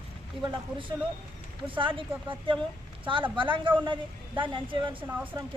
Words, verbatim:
ఇవాళ పురుషులు పురుషాధిక ప్రత్యము చాలా బలంగా ఉన్నది. దాన్ని అంచేయవలసిన అవసరం